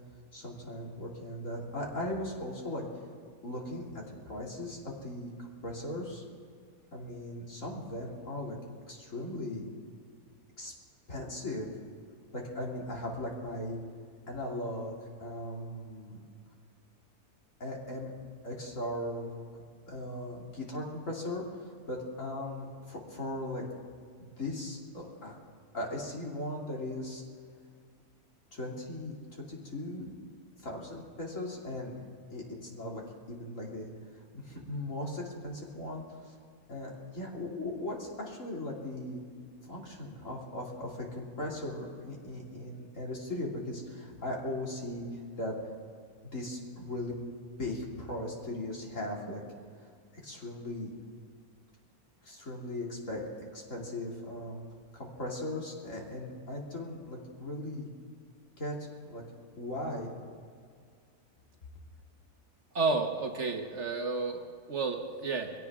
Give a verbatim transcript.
some time working on that. I, I was also like looking at the prices of the compressors. I mean, some of them are like extremely expensive. Like, I mean, I have like my analog um, M X R uh, guitar compressor, but um, for, for like this, uh, I, I see one that is twenty, twenty-two thousand pesos, and it, it's not like even like the most expensive one. Uh, yeah, what's actually like the function of, of, of a compressor in, in, in a studio? Because I always see that these really big pro studios have like extremely extremely expect expensive um, compressors, and, and I don't like really get like why. Oh, okay. Uh, well, yeah.